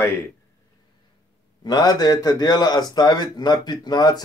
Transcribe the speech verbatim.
Надо это дело оставить на пятнадцать